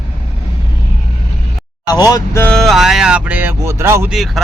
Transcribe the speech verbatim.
દાહોદ આયા આપણે ગોધરા સુધી